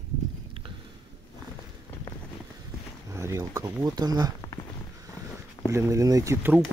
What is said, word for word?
Горелка, вот она. Блин, или найти труп.